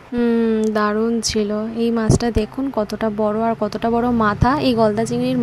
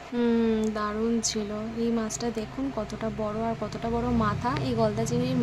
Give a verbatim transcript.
হুম দারুণ ছিল। এই মাছটা দেখুন কতটা বড় আর কতটা বড় মাথা। এই গলদা চিংড়ির